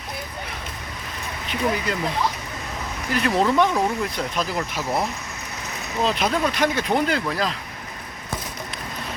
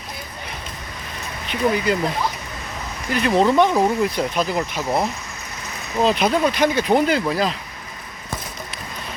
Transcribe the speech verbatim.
지금 이게 뭐 이리 지금 오르막을 오르고 있어요. 자전거를 타고. 어, 자전거를 타니까 좋은 점이 뭐냐,